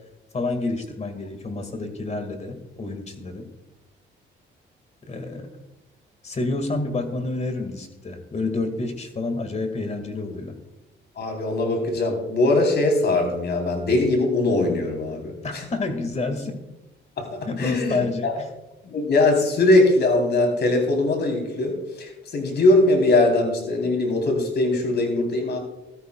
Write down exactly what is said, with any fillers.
falan geliştirmen gerekiyor masadakilerle de, oyun içinde de. Ee, seviyorsan bir bakmanı öneririm Diskit'e. Böyle dört beş kişi falan acayip eğlenceli oluyor. Abi ona bakacağım. Bu ara şeye sardım ya ben. Deli gibi Uno oynuyorum abi. Güzelsin. Nostalji. Ya sürekli yani telefonuma da yüklü. Mesela gidiyorum ya bir yerden işte ne bileyim otobüsteyim şuradayım buradayım abi.